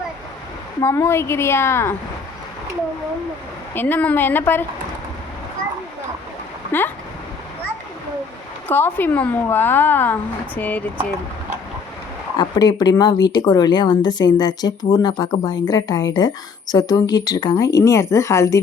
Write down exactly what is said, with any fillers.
மம்மு வைக்கிறியா? என்ன மம்மு? என்ன பாரு? காஃபி மம்முவா? சரி சரி. அப்படி இப்படிமா வீட்டுக்கு ஒரு வழியாக வந்து சேர்ந்தாச்சு. பூர்ணா பார்க்க பயங்கர டயர்டு. ஸோ தூங்கிட்டு இருக்காங்க. இனி அடுத்தது ஹல்தி